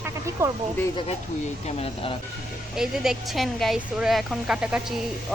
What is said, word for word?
কাটাকাটি করবো এই জায়গায় তুই এই ক্যামেরা দ্বারা এই যে দেখছেন গাইস ওরা এখন কাটাকাটি